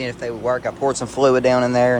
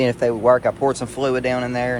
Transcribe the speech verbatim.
And if they work, I poured some fluid down in there.